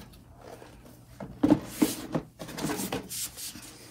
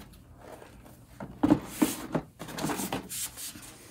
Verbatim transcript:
(no speech)